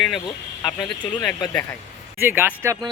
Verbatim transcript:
নেব আপনাদের, চলুন একবার দেখাই। যে গাছটা আপনারা